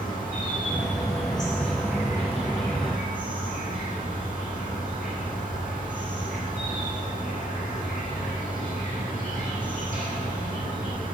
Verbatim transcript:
(no speech)